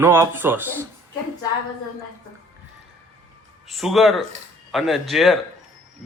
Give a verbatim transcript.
નો અફસોસ. સુગર અને ઝેર